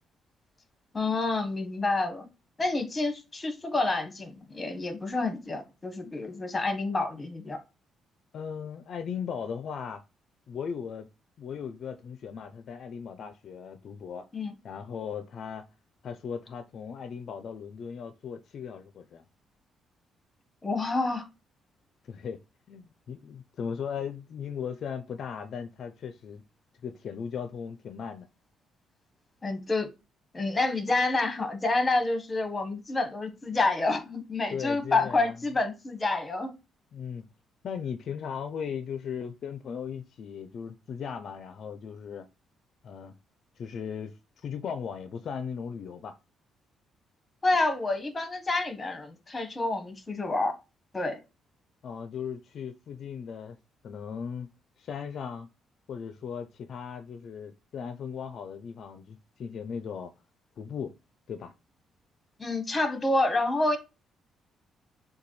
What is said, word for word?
嗯，明白了。那你进去苏格兰近吗？也也不是很近，就是比如说像爱丁堡这些地儿。嗯，爱丁堡的话，我有个我有个同学嘛，他在爱丁堡大学读博，嗯，然后他他说他从爱丁堡到伦敦要坐七个小时火车。哇，对，英怎么说？呃英国虽然不大，但它确实这个铁路交通挺慢的。嗯，就嗯，那比加拿大好。加拿大就是我们基本都是自驾游，美对，洲板块基基本上，本自驾游。嗯，那你平常会就是跟朋友一起就是自驾嘛，然后就是，呃，就是出去逛逛，也不算那种旅游吧。会啊，我一般跟家里面人开车，我们出去玩儿。对，嗯、就是去附近的可能山上，或者说其他就是自然风光好的地方去进行那种徒步，对吧？嗯，差不多。然后